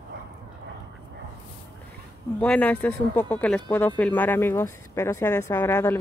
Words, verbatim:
Bueno, esto es un poco que les puedo filmar, amigos. Espero sea de su agrado el